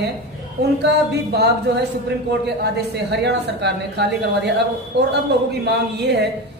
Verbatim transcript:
उनका भी बाग जो है सुप्रीम कोर्ट के आदेश से हरियाणा सरकार ने खाली करवा दिया। अब और अब लोगों की मांग ये है